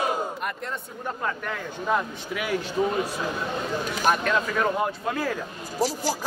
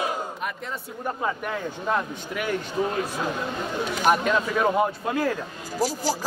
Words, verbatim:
Até na segunda plateia, jurados. três, dois, um. Até na primeiro round. Família, vamos focar.